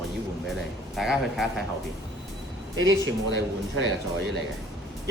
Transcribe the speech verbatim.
座椅換俾你，大家去睇一睇後邊，呢啲全部我哋換出嚟嘅座椅嚟嘅。